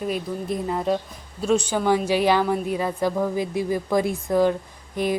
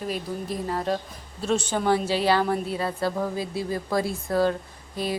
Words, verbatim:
वेधून घेणारं दृश्य म्हणजे या मंदिराचा भव्य दिव्य परिसर, हे